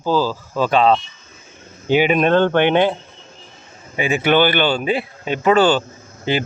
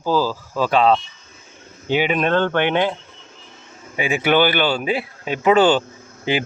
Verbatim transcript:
ఒక ఏడు నెలల పైనే ఇది క్లోజ్లో ఉంది. ఇప్పుడు ఈ